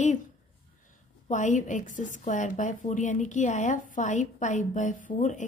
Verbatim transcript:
five x square by four यानी कि आया फाइव पाई बाय फोर